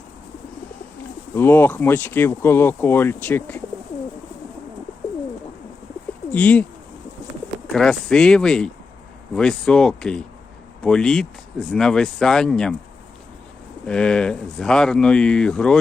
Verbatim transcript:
лохмочки в колокольчик. І красивий, високий політ з нависанням, з гарною грою.